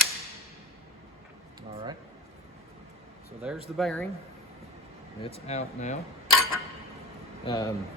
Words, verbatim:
All right. So there's the bearing. It's out now. Um,